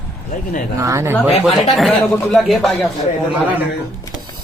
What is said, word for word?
तुला घे